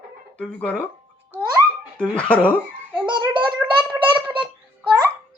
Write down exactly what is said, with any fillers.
তুমি করো তুমি করো